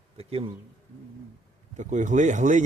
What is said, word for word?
таким такою глиною.